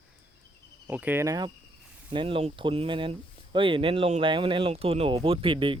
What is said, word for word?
โอเคนะครับเน้นลงทุนไม่เน้นเฮ้ยเน้นลงแรงไม่เน้นลงทุนโอ้พูดผิดอีก